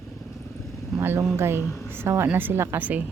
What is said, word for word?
malunggay. Sawa na sila kasi.